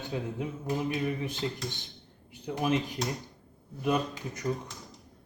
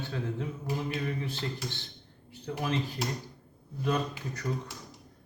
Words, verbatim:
dedim. Bunu bir virgül sekiz, işte on iki, dört buçuk,